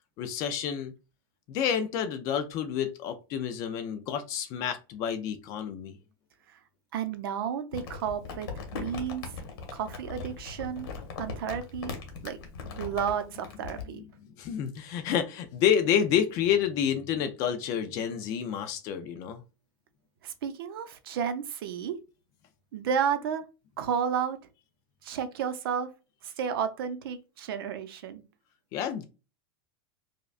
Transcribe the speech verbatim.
recession, they entered adulthood with optimism and got smacked by the economy. And now they cope with memes, coffee addiction, and therapy, like lots of therapy. they, they they created the internet culture Gen Z mastered, you know. Speaking of Gen Z, they are the call out, check yourself, stay authentic generation. Yeah,